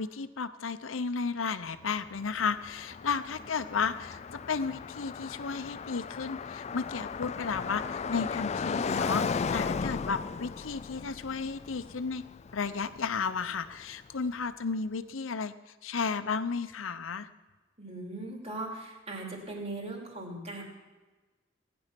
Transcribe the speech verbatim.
วิธีปลอบใจตัวเองในหลายๆแบบเลยนะคะแล้วถ้าเกิดว่าจะเป็นวิธีที่ช่วยให้ดีขึ้นเมื่อกี้พูดไปแล้วว่าในทันทีเนาะแต่ถ้าเกิดแบบวิธีที่จะช่วยให้ดีขึ้นในระยะยาวอะค่ะคุณพอจะมีวิธีอะไรแชร์บ้างไหมคะอืมก็อาจจะเป็นในเรื่องของการ